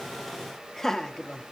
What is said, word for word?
Good one.